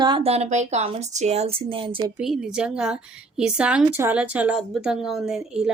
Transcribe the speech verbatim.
దానిపై కామెంట్స్ చేయాల్సిందే అని చెప్పి. నిజంగా ఈ సాంగ్ చాలా చాలా అద్భుతంగా ఉంది. ఇలా